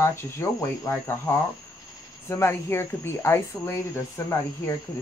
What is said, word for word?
Watches your weight like a hawk. Somebody here could be isolated, or somebody here could